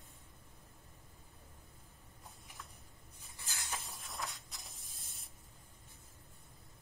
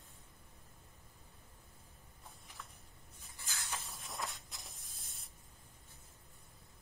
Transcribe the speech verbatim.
(no speech)